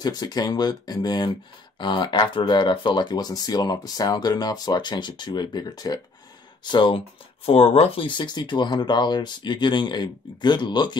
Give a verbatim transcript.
tips it came with, and then uh, after that I felt like it wasn't sealing off the sound good enough, so I changed it to a bigger tip. So for roughly sixty to a hundred dollars, you're getting a good looking